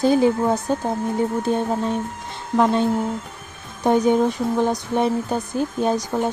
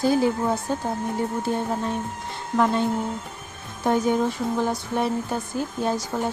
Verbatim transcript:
সেই লেবু আছে, তো আমি লেবু দিয়ে বানাই বানাইমু। তো এই যে রসুনগুলা চুলাই নিতেছি, পেঁয়াজগুলা